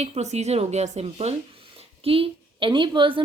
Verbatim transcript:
एक प्रोसीजर हो गया सिंपल कि एनी पर्सन